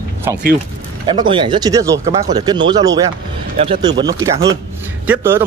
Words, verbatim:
phẳng phiu. Em đã có hình ảnh rất chi tiết rồi, các bác có thể kết nối Zalo với em, em sẽ tư vấn nó kỹ càng hơn. Tiếp tới